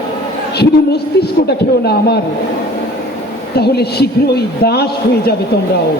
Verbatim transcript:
শুধু মস্তিষ্কটা খেও না আমার, তাহলে শীঘ্রই দাস হয়ে যাবে তোমরাও।